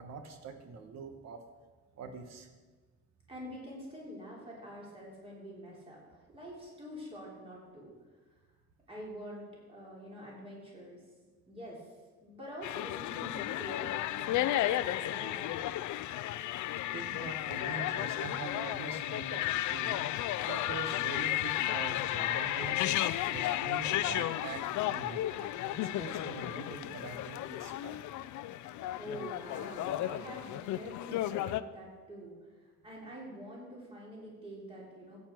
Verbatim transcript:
are not stuck in a loop of what ifs. And we can still laugh at ourselves when we mess up. Life's too short not to. I want, uh, you know, adventures. Yes, but also. Nie, nie, jeden. Krzysiu, Krzysiu. No. That too. And I want to finally take that, you know,